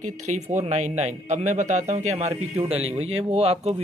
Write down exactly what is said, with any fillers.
की three four nine nine. अब मैं बताता हूँ कि एम आर पी क्यों डली हुई है, वो आपको